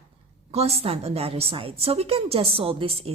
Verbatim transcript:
constant on the other side. So we can just solve this